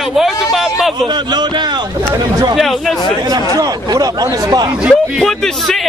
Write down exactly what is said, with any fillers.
Words of my mother. Low down. And I'm drunk. Yo, listen. And I'm drunk. What up? On the spot. Who put this shit